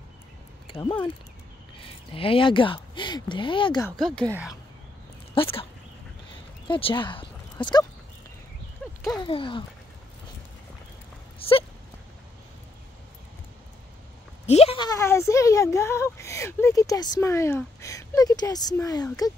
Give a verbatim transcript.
Come on. There you go. There you go. Good girl. Let's go. Good job. Let's go. Good girl. Sit. Yes, there you go. Look at that smile. Look at that smile. Good